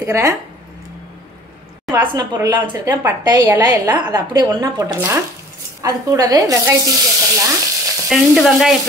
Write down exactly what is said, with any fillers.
எடுத்துக்கிறேன். வாசனை பொருள்லாம் வச்சுருக்கேன், பட்டை இலை எல்லாம் அதை அப்படியே ஒன்றா போட்டுடலாம். அது கூடவே வெங்காயத்தையும் சேர்த்துடலாம். ரெண்டு வெங்காயம்